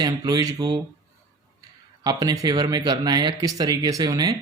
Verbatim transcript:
employees को अपने favour में करना है या किस तरीके से उन्हें